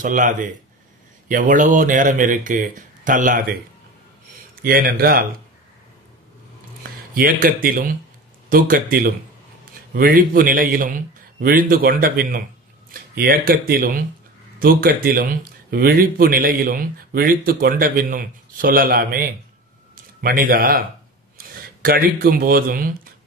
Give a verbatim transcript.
சொல்லாதே. எவ்வளவோ நேரம் இருக்கு, தள்ளாதே. ஏனென்றால் ஏக்கத்திலும் தூக்கத்திலும், விழிப்பு நிலையிலும் விழுந்து கொண்ட பின்னும், ஏக்கத்திலும் தூக்கத்திலும் விழிப்பு நிலையிலும் விழித்து கொண்ட பின்னும் சொல்லலாமே. மனிதா, கழிக்கும் போதும்